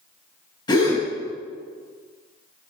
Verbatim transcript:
(no speech)